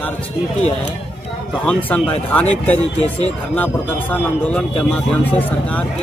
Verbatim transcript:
छूटी है तो हम संवैधानिक तरीके से धरना प्रदर्शन आंदोलन के माध्यम से सरकार के